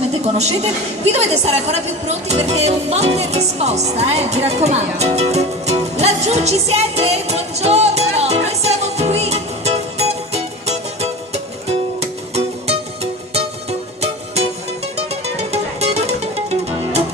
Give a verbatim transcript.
Conoscete, qui dovete stare ancora più pronti perché è un botta e risposta, eh, mi raccomando. Laggiù ci siete? Buongiorno, noi siamo qui.